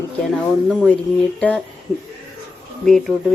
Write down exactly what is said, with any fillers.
ഒന്ന് മുരിഞ്ഞിട്ട് ബീട്രൂട്ട്